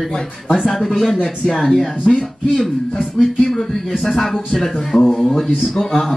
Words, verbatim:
On Saturday yan, next yan. Yes. With Kim. With Kim Rodriguez, sasabog sila doon. Oo, Diyos ko. Ah,